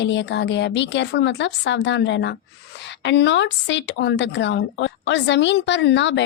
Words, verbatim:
के लिए कहा गया। बी केयरफुल मतलब सावधान रहना। And not sit on the ground, और ज़मीन पर ना